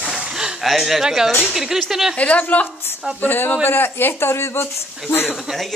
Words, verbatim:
Rækka, og ringir í Kristínu. Heyrðu, það er flott. Við höfum bara í eitt ár viðbót.